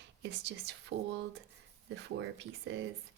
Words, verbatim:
is just fold the four pieces